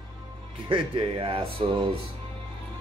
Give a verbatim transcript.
Good day, assholes.